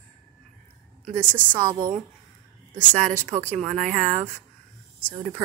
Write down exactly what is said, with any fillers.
This is Sobble, the saddest Pokemon I have. So to